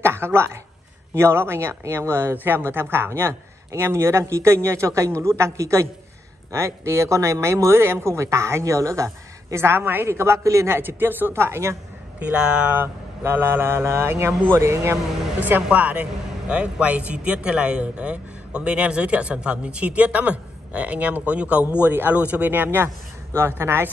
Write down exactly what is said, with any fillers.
cả các loại. Nhiều lắm anh em, anh em vừa xem vừa tham khảo nhá. Anh em nhớ đăng ký kênh nhá, cho kênh một nút đăng ký kênh. Đấy, thì con này máy mới thì em không phải tải nhiều nữa cả. Cái giá máy thì các bác cứ liên hệ trực tiếp số điện thoại nhá. Thì là là là là, là anh em mua thì anh em cứ xem qua đây. Đấy, quay chi tiết thế này rồi đấy. Còn bên em giới thiệu sản phẩm thì chi tiết lắm rồi. Đấy, anh em có nhu cầu mua thì alo cho bên em nhá. Rồi, thân ái.